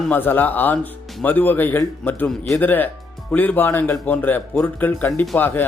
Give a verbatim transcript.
மசாலா, ஆன்ஸ், மது வகைகள் மற்றும் இதர குளிர்பானங்கள் போன்ற பொருட்கள் கண்டிப்பாக